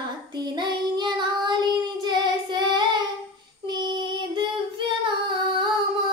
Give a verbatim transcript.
తినైన్యనాలిని చేసే